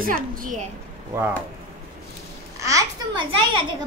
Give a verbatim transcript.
सब्जी है। वाह, आज तो मजा ही आ जाएगा।